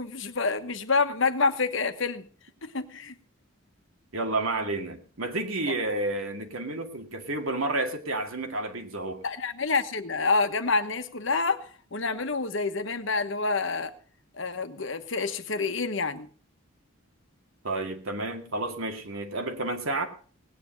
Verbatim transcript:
مش ب... مش ب- بجمع في فيلم. يلا ما علينا، ما تيجي آه، نكمله في الكافيه، وبالمره يا ستي اعزمك على بيتزا اهو. نعملها شله، اه جمع الناس كلها ونعمله زي زمان بقى اللي هو آه، ج- في فريقين يعني. طيب تمام خلاص ماشي، نتقابل كمان ساعه.